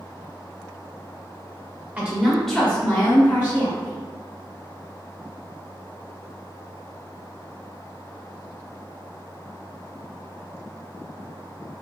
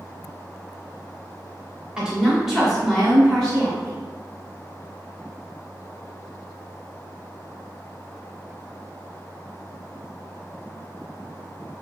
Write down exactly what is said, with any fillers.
I do not trust my own partiality.